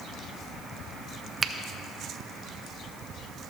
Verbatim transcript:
(no speech)